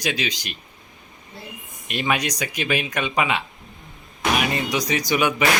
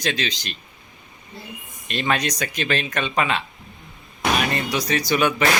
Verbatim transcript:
च्या दिवशी ही माझी सख्खी बहीण कल्पना आणि दुसरी चुलत बहीण